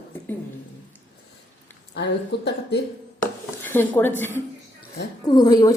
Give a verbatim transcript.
আর ওই কুত্তা কাতে করেছে